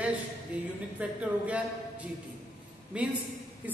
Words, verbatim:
ये unit vector हो गया जीटी मीन्स